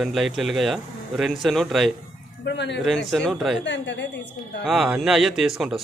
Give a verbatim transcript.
రెండు లైట్లు వెలిగాయా రెన్సన్ dry రెన్సన్ dry అన్నీ అయ్యే తీసుకుంటా